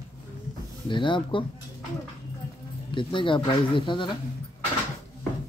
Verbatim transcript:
लेना है आपको? कितने का प्राइस देखना ज़रा।